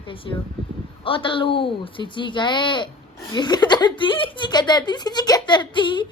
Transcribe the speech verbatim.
Tissue. Oh, telu. Siji kae. Jika tadi, jika tadi, jika tadi.